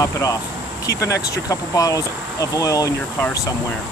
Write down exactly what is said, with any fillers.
Top it off. Keep an extra couple bottles of oil in your car somewhere.